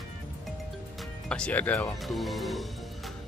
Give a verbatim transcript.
Masih ada waktu